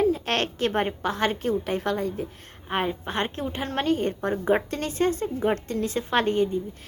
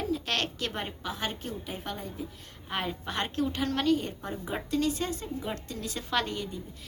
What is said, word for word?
একেবারে পাহাড়কে উঠাই ফালাই দিবে। আর পাহাড়কে উঠান মানে এরপর গর্তের নিচে আছে, গর্তের নিচে ফালিয়ে দিবে।